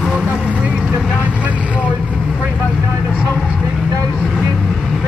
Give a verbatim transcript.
Well, number three, the nine twenty-four, pretty much known as Salt Stick, goes